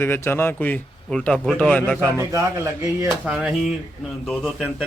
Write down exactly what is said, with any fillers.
ਦੇ ਵਿੱਚ ਆ ਨਾ ਕੋਈ ਉਲਟਾ ਫੁਲਟਾ ਹੋ ਜਾਂਦਾ ਕੰਮ। ਗਾਹਕ ਲੱਗੇ ਹੀ ਆ, ਅਸੀਂ ਦੋ ਦੋ ਤਿੰਨ